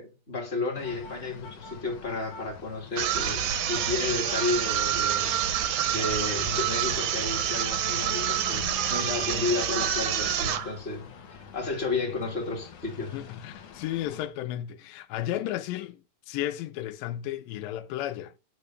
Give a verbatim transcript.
Barcelona y en España hay muchos sitios para, para conocer que tiene el detalle de, de, de médicos que hay, que hay más no está atendida por la gente. Entonces, has hecho bien con nosotros sitios. Sí, exactamente. Allá en Brasil sí es interesante ir a la playa.